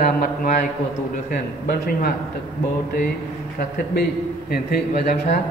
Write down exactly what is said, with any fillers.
là mặt ngoài của tủ điều khiển bơm sinh hoạt được bố trí các thiết bị hiển thị và giám sát.